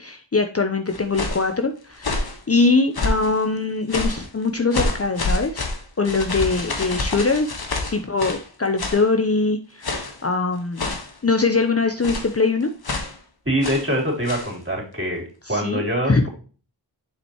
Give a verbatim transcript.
y actualmente tengo el cuatro. Y um, me gustan mucho los arcades, ¿sabes? O los de, de shooters, tipo Call of Duty. Um, no sé si alguna vez tuviste Play uno. Sí, de hecho eso te iba a contar que cuando Sí. yo